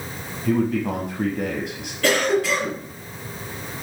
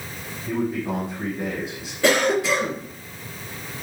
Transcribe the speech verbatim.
He would be gone three days, he said.